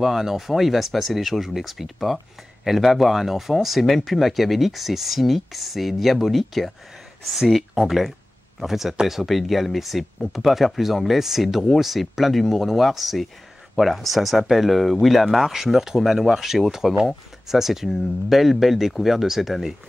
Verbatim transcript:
voir un enfant, il va se passer des choses, je ne vous l'explique pas. Elle va voir un enfant, c'est même plus machiavélique, c'est cynique, c'est diabolique, c'est anglais. En fait, ça se passe au Pays de Galles, mais on ne peut pas faire plus anglais, c'est drôle, c'est plein d'humour noir, c'est... Voilà, ça s'appelle Will à Marche, Meurtre au manoir chez Autrement. Ça, c'est une belle, belle découverte de cette année.